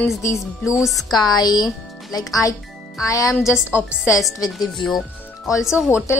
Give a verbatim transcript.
These blue sky, like I I am just obsessed with the view. Also, hotel